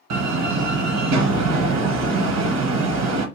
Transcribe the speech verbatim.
(no speech)